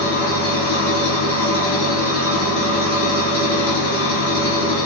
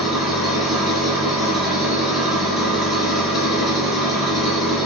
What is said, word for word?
(no speech)